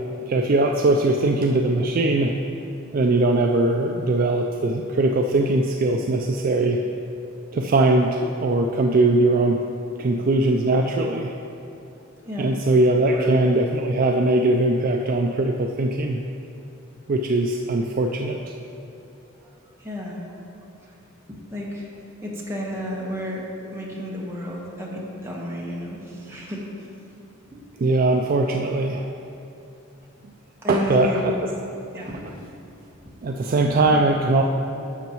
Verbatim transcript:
If you outsource your thinking to the machine, then you don't ever develop the critical thinking skills necessary to find or come to your own conclusions naturally. Yeah. And so, yeah, that can definitely have a negative impact on critical thinking, which is unfortunate. Yeah. Like, it's kind of, we're making the world a bit dumber, you know? Yeah, unfortunately. But yeah. At the same time, it can all,